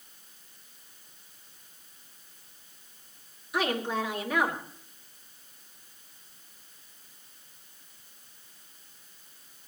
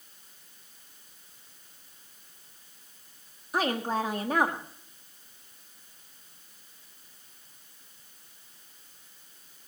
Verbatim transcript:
I am glad I am out.